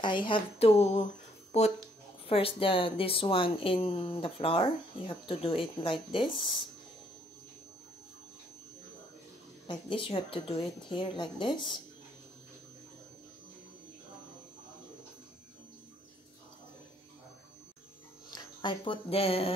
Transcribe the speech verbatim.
I have to put first the this one in the flour. You have to do it like this. Like this, you have to do it here like this. I put the